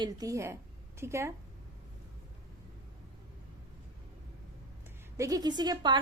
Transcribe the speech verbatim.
मिलती है। ठीक है, देखिए किसी के पास